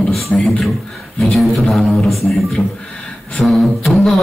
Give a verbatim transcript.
ಸ್ನೇಹಿತರು, ವಿಜಯಂತ ನಾನು ಅವರ ಸ್ನೇಹಿತರು. ಸೊ ತುಂಬಾ